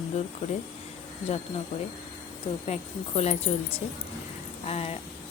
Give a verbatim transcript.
সুন্দর করে যত্ন করে। তো প্যাকিং খোলা চলছে। আর